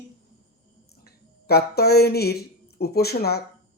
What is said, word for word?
কাত্যায়নীর উপাসনা